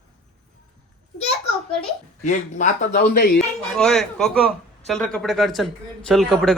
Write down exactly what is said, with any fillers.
ये आता जाऊन दे. ओए कोको चल रे कपडे काढ. चल चल कपडे